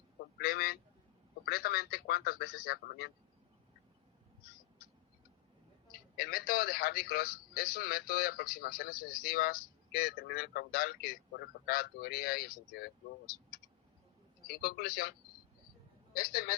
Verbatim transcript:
completamente cuantas veces sea conveniente. El método de Hardy-Cross es un método de aproximaciones sucesivas que determina el caudal que discurre por cada tubería y el sentido de flujos. En conclusión, este método